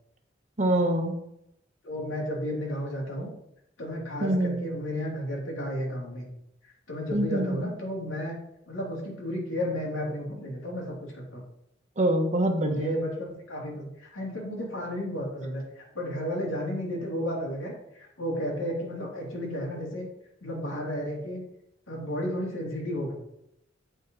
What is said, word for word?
हाँ। तो मैं जब भी अपने गाँव जाता हूँ, तो मैं खास हम्म। करके मेरे यहाँ घर पे गाय है गाँव में। तो मैं जब भी जाता हूँ हम्म। ना, तो मैं मतलब उसकी पूरी केयर मैं मैं अपने ऊपर ले लेता हूँ, मैं सब कुछ करता हूँ। ओ, बहुत बढ़िया। मुझे बचपन से काफी पसंद, इनफेक्ट मुझे फार्मिंग बहुत पसंद है। बट घर वाले जाने नहीं देते, वो बात अलग है। वो कहते हैं कि मतलब एक्चुअली क्या है ना, जैसे मतलब बाहर रह रहे कि बॉडी थोड़ी सेंसिटिव हो गई।